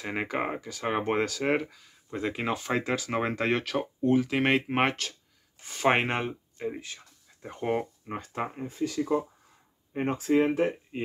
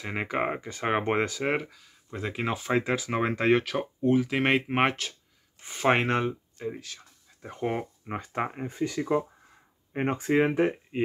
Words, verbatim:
T N K, ¿qué saga puede ser? Pues de King of Fighters noventa y ocho Ultimate Match Final Edition. Este juego no está en físico en Occidente y